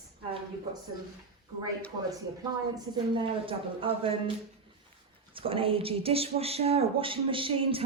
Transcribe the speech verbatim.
Um, you've got some great quality appliances in there, a double oven. It's got an A E G dishwasher, a washing machine,